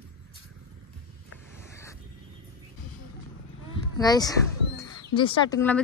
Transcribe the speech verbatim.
guys जी स्टार्टिंगला मी